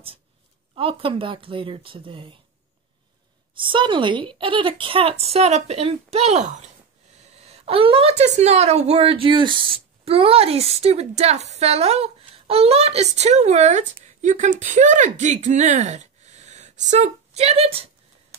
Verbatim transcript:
I'll come back later today. Suddenly, Edita Cat sat up and bellowed. A lot is not a word, you bloody stupid daft fellow. A lot is two words, you computer geek nerd. So get it